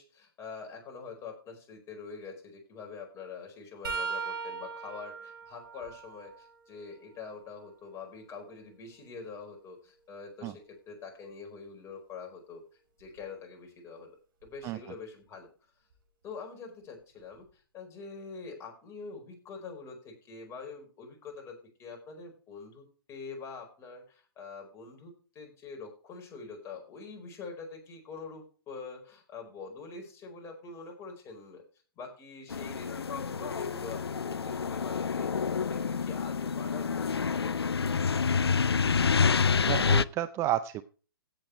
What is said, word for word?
আ এখনো হয়তো আপনার স্মৃতিতে রয়ে গেছে যে কিভাবে আপনারা সেই সময় মজা করতেন বা খাওয়ার ভাগ করার সময় যে এটা ওটা হতো বা বে কাউকে যদি বেশি দিয়ে দেওয়া হতো, আ তো হুম, সেক্ষেত্রে তাকে নিয়ে হৈ হুল্লোড় করা হতো যে কেন তাকে বেশি দেওয়া হলো। তো বেশ হুম, সেগুলো হুম। বেশ ভালো। তো আমি জানতে চাচ্ছিলাম আ যে আপনি ওই অভিজ্ঞতাগুলো থেকে বা ওই অভিজ্ঞতাটা থেকে আপনাদের বন্ধুত্বে বা আপনার আ বন্ধুত্বের যে রক্ষণশীলতা ওই বিষয়টাতে কি কোনরূপ আ আ বদল এসছে বলে আপনি মনে করেছেন? বা কি সেই রেসিপিগুলো যেগুলো আপনি নিজে থেকে বানাতেন, সেগুলো কি আদৌ মানার উপযোগী হয়েছে? না, ওইটা তো আছে।